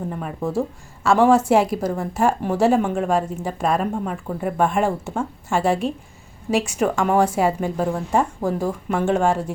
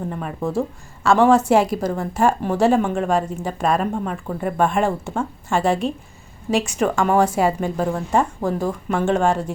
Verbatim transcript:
ಉಪವಾಸವನ್ನು ಮಾಡ್ಬೋದು. ಅಮಾವಾಸ್ಯೆಯಾಗಿ ಬರುವಂಥ ಮೊದಲ ಮಂಗಳವಾರದಿಂದ ಪ್ರಾರಂಭ ಮಾಡಿಕೊಂಡ್ರೆ ಬಹಳ ಉತ್ತಮ. ಹಾಗಾಗಿ ನೆಕ್ಸ್ಟು ಅಮಾವಾಸ್ಯೆ ಆದಮೇಲೆ ಬರುವಂಥ ಒಂದು ಮಂಗಳವಾರದಿಂದ